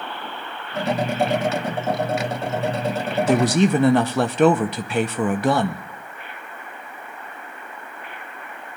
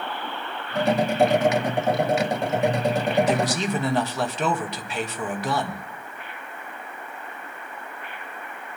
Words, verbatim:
There was even enough left over to pay for a gun.